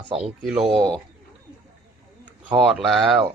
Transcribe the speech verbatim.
สองกิโลทอดแล้ว